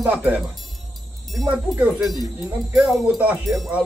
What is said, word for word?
da peba. Digo, mas por que você disse? Não, porque a lua está cheia.